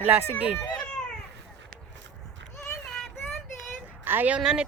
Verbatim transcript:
Hala, sige. Ayaw na ni